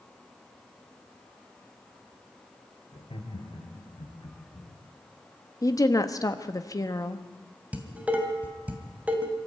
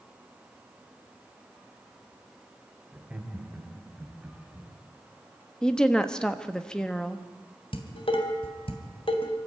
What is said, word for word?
Eve did not stop for the funeral.